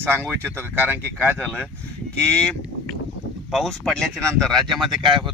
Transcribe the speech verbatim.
सांगू इच्छितो, कारण की काय झालं की पाऊस पडल्याच्या नंतर राज्यामध्ये काय होत